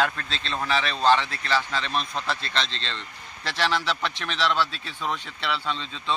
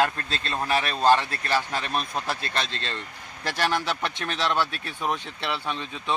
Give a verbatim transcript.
गारपीट देखील होणार आहे, वारा देखील असणार आहे, म्हणून स्वतःची काळजी घ्यावी. त्याच्यानंतर पश्चिमी विदर्भात देखील सर्व शेतकऱ्याला सांगू इच्छितो